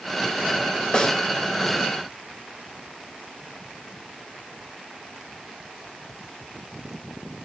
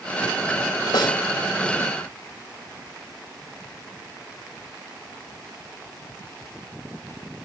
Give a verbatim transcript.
(no speech)